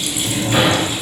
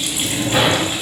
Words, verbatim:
(no speech)